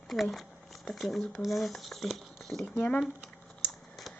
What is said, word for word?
tutaj takie uzupełniania, których, których nie mam.